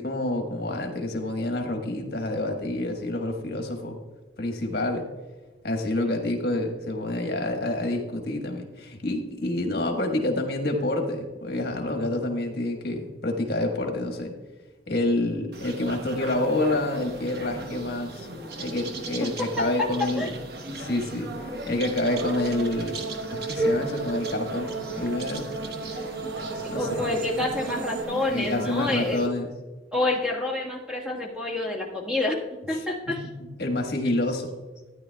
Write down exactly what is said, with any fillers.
como, como antes, que se ponían las roquitas a debatir, así los, los filósofos principales. Así los gaticos se ponen allá a, a discutir también. Y, y no, a practicar también deporte. Porque ajá, los gatos también tienen que practicar deporte. Entonces, el, el que más toque la bola, el que rasque más, el que, el que acabe con el. Sí, sí. El que acabe con el. ¿Se llama eso? Con el cartón. O, o el que case más ratones, ¿no? Más ratones. El, o el que robe más presas de pollo de la comida. El más sigiloso.